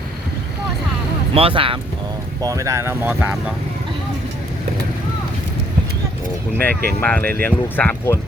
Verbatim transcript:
ม.สามม.สามอ๋อป.ไม่ได้แล้วม.สามเนาะโอ้คุณแม่เก่งมากเลยเลี้ยงลูกสามคน